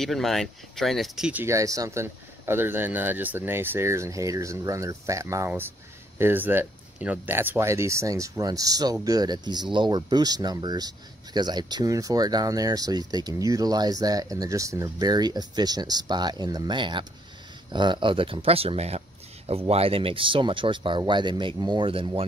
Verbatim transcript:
Keep in mind, trying to teach you guys something other than uh, just the naysayers and haters and run their fat mouths, is that, you know, that's why these things run so good at these lower boost numbers, because I tune for it down there so they can utilize that, and they're just in a very efficient spot in the map, uh, of the compressor map, of why they make so much horsepower, why they make more than one